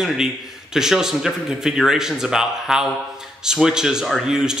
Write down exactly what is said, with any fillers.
opportunity to show some different configurations about how switches are used